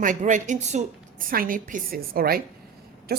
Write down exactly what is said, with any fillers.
my bread into tiny pieces. All right, just